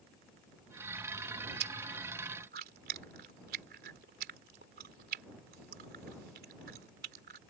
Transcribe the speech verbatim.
(no speech)